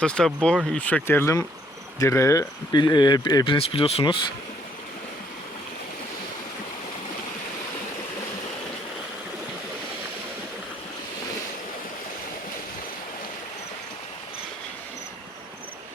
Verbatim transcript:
Arkadaşlar bu yüksek gerilim direği hepiniz biliyorsunuz.